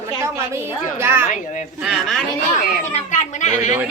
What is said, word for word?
มันต้องมามียาอ่ามานี่นี่กินน้ำกันมื้อหน้า